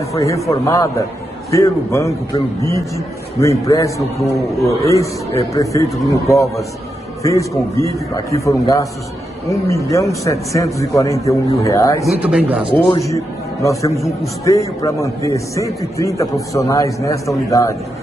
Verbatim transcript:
Foi reformada pelo banco, pelo B I D, no empréstimo que o ex-prefeito Bruno Covas fez com o B I D. Aqui foram gastos um milhão setecentos e quarenta e um mil reais. Muito bem gastos. Hoje nós temos um custeio para manter cento e trinta profissionais nesta unidade.